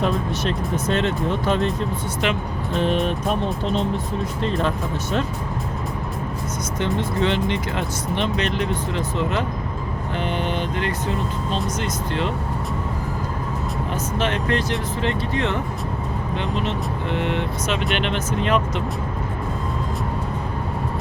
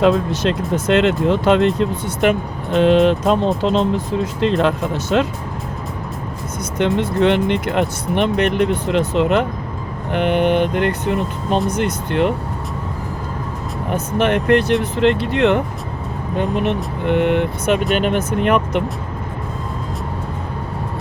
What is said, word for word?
stabil bir şekilde seyrediyor. Tabii ki bu sistem e, tam otonom bir sürüş değil arkadaşlar. Sistemimiz güvenlik açısından belli bir süre sonra e, direksiyonu tutmamızı istiyor. Aslında epeyce bir süre gidiyor. Ben bunun e, kısa bir denemesini yaptım.